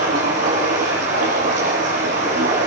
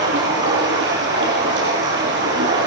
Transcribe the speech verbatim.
(no speech)